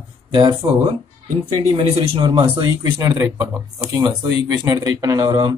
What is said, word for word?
therefore infinity many solution வருமா, so equation எடுத்து right பண்ணுவோம். ஓகேங்களா, so equation எடுத்து ரைட் பண்ண என்ன வரும்,